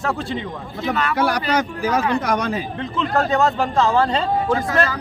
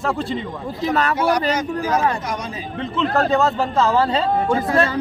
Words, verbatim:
ऐसा कुछ नहीं हुआ। कल आपका देवास बंद का आह्वान है? बिल्कुल, कल देवास बंद का आह्वान है और इसमें